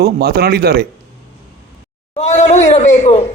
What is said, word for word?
ಮಾತನಾಡಿದ್ದಾರೆ. ಇರಬೇಕು